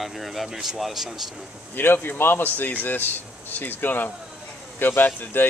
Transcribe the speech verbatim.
Here, and that makes a lot of sense to me. You know, if your mama sees this, she's gonna go back to the day